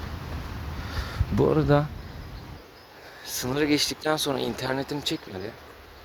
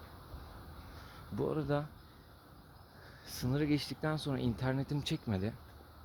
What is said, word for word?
Bu arada sınırı geçtikten sonra internetim çekmedi.